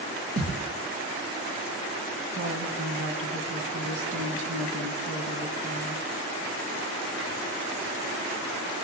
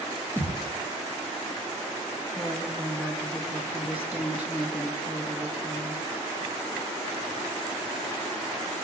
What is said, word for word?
Welcome back to the podcast. Thank you so much for listening.